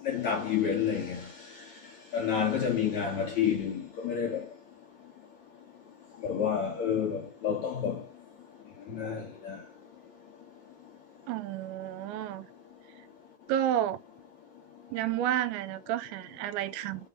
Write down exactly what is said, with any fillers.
เล่นตามอีเวนต์อะไรเงี้ยนานๆก็จะมีงานมาทีนึงก็ไม่ได้แบบแบบว่าเออแบบเราต้องแบบง่ายนะอ๋อก็ย้ำว่าไงแล้วก็หาอะไรทำ